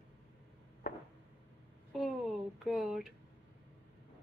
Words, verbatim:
Oh God.